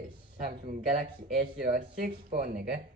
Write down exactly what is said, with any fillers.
Samsung Galaxy S Zero six Fold nih guys.